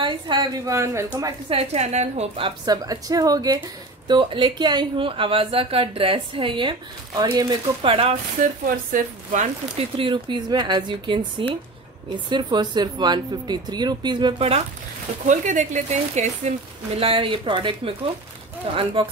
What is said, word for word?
Guys, hi everyone, welcome back to side channel. Hope आप सब अच्छे होंगे। तो लेके आई हूँ आवाजा का ड्रेस है ये, और ये मेरे को पड़ा सिर्फ और सिर्फ वन फिफ्टी थ्री रुपीज में। एज यू कैन सी ये सिर्फ और सिर्फ वन फिफ्टी थ्री रुपीज में पड़ा। तो खोल के देख लेते हैं कैसे मिला है ये प्रोडक्ट मेरे को। तो अनबॉक्स